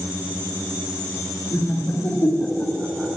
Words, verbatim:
(no speech)